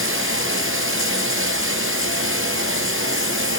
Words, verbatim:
(no speech)